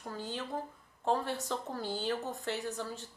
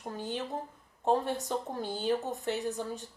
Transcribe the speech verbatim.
comigo, conversou comigo, fez exame de